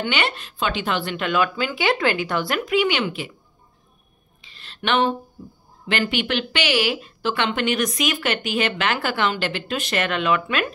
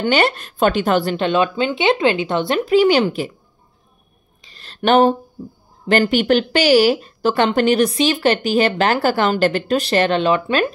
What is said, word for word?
ने forty thousand allotment के, twenty thousand premium के. Now when people pay तो कंपनी रिसीव करती है bank account debit to share allotment